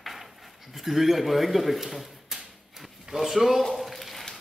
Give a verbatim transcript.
Je sais plus ce que je veux dire avec mon anecdote avec tout ça. Attention.